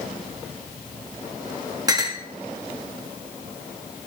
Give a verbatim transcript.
(no speech)